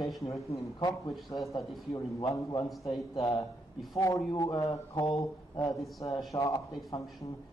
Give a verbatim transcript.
written in Coq, which says that if you're in one, one state uh, before you uh, call uh, this uh, S H A update function,